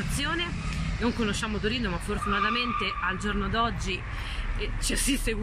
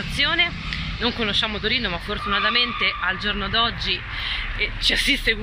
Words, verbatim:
Non conosciamo Torino, ma fortunatamente al giorno d'oggi ci assiste